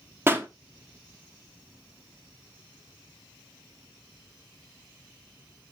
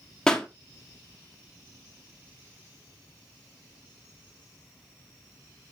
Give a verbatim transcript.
(no speech)